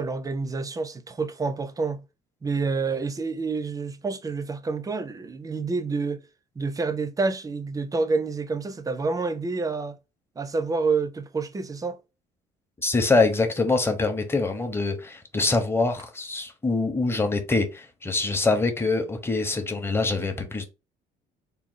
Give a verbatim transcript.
L'organisation, c'est trop, trop important. Mais, heu et c'est et je je pense que je vais faire comme toi. L'idée de de faire des tâches et de t'organiser comme ça, ça t'a vraiment aidé à à savoir, heu, te projeter, c'est ça? C'est ça, exactement. Ça me permettait vraiment de de savoir s où où j'en étais. Je je savais que, OK, cette journée-là, j'avais un peu plus